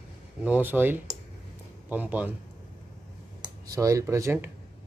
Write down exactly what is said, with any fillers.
no soil, pump on, soil present,